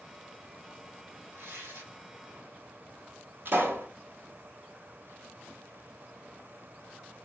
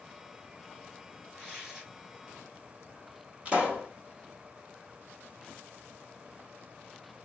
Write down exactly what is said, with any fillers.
(no speech)